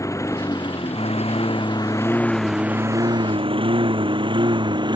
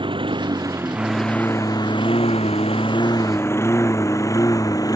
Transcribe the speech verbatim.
(no speech)